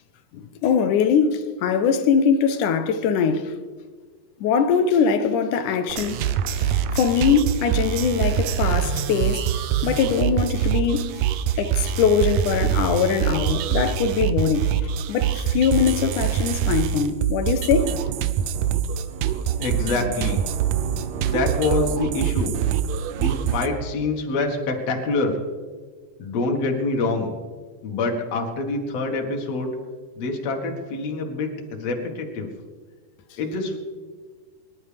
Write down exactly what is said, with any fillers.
Oh, really? I was thinking to start it tonight. What don't you like about the action? For me, I generally like it fast paced, but I don't want it to be explosion for an hour and hour. That would be boring. But few minutes of action is fine for me. What do you say? Exactly. That was the issue. The fight scenes were spectacular. Don't get me wrong. But after the third episode, they started feeling a bit repetitive. It just